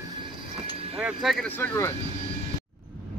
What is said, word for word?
Hey, I'm taking a cigarette.